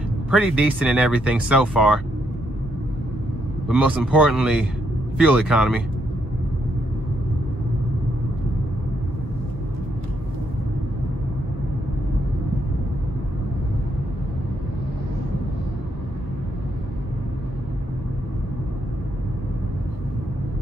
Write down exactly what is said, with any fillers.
pretty decent in everything so far. But most importantly, fuel economy.